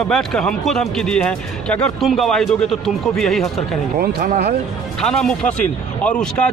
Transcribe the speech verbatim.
बैठकर हमको धमकी दिए हैं कि अगर तुम गवाही दोगे तो तुमको भी यही असर करेंगे। कौन थाना है? थाना मुफस्सिल। और उसका